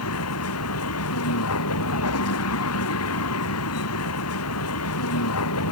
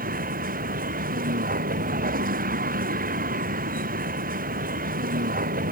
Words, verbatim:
(no speech)